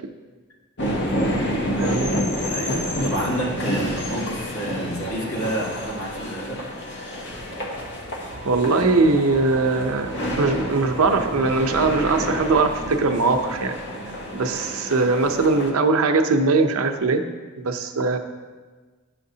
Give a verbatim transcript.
طب عندك موقف ظريف كده حصل معاك في المدرسة؟ والله آه، مش مش بعرف من مش أنا مش أحسن حد بعرف أفتكر المواقف يعني. بس آه، مثلا أول حاجة جت في دماغي مش عارف ليه، بس آه،